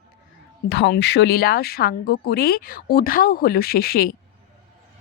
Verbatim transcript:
ধ্বংসলীলা সাঙ্গ করে উধাও হলো শেষে।